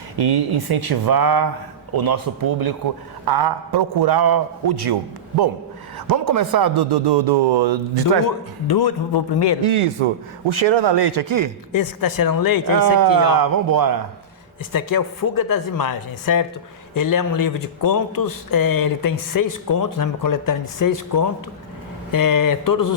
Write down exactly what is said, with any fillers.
e incentivar o nosso público a procurar o D I U. Bom, vamos começar do... Do, do, do, de do, trás... do, do o primeiro? Isso. O cheirando a leite aqui? Esse que está cheirando leite é ah, esse aqui, ó. Ah, vamos embora. Esse aqui é o Fuga das Imagens, certo? Ele é um livro de contos, é, ele tem seis contos, né, uma coletânea de seis contos. É, todos os